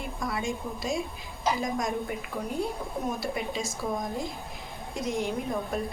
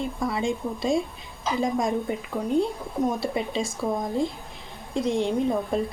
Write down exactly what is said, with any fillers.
పాడైపోతే ఇలా బరువు పెట్టుకొని మూత పెట్టేసుకోవాలి. ఇది ఏమి లోపలికి